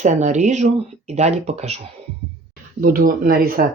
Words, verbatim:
Це наріжу і далі покажу. Буду нарізати